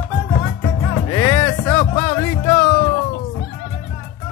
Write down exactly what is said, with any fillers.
¡Eso, Pablito!